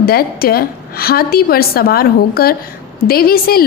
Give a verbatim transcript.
दैत्य हाथी पर सवार होकर देवी से